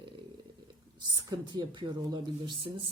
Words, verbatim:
sıkıntı yapıyor olabilirsiniz.